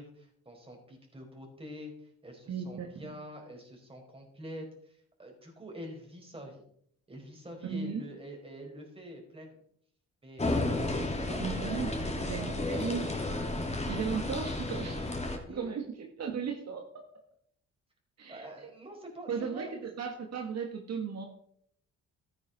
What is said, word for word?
dans son pic de beauté, elle se sent Exact. bien, elle se sent complète. Euh, du coup, elle vit sa vie. Elle vit sa vie et elle Mhm. le, elle, elle le fait pleinement. Mais Exactement. J'ai encore comme une petite adolescente. euh, non, c'est pas, Bon, c'est c'est vrai vrai. que c'est pas, c'est pas vrai pour tout le monde.